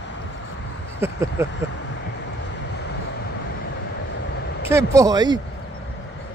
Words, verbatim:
Good boy.